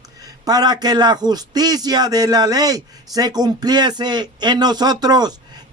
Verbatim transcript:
para que la justicia de la ley se cumpliese en nosotros,